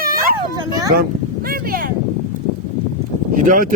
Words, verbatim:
Ne yapacağım ya? Tamam. Ver bir yer. Hidayet